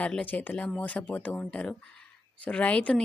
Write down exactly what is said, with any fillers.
అధికారుల చేతిలో మోసపోతూ ఉంటారు. సో రైతు